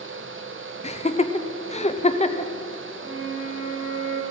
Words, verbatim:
(no speech)